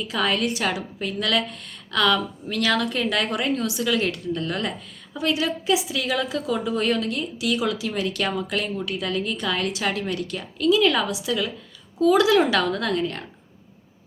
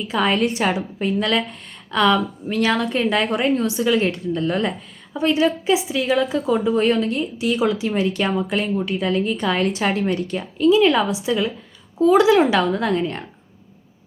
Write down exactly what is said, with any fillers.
ഈ കായലിൽ ചാടും. ഇപ്പോൾ ഇന്നലെ മിഞ്ഞാന്നൊക്കെ ഉണ്ടായ കുറേ ന്യൂസുകൾ കേട്ടിട്ടുണ്ടല്ലോ അല്ലേ. അപ്പോൾ ഇതിലൊക്കെ സ്ത്രീകളൊക്കെ കൊണ്ടുപോയി ഒന്നുകിൽ തീ കൊളുത്തി മരിക്കുക, മക്കളെയും കൂട്ടിയിട്ട്, അല്ലെങ്കിൽ കായലിൽ ചാടി മരിക്കുക. ഇങ്ങനെയുള്ള അവസ്ഥകൾ കൂടുതലുണ്ടാവുന്നത് അങ്ങനെയാണ്.